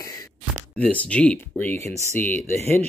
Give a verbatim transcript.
this Jeep, where you can see the hinge